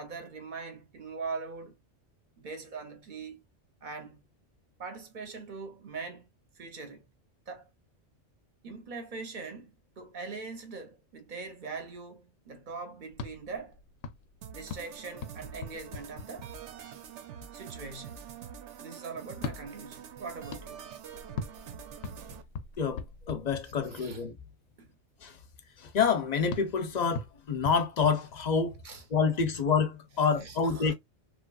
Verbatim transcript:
other remain involved based on the tree and participation to main future. The implementation to aligned with their value the top between the distraction and engagement of the situation. This is all about my conclusion. What about you? Yeah, a best conclusion. Yeah, many people are not taught how politics work or how they